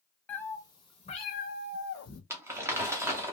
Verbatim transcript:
(no speech)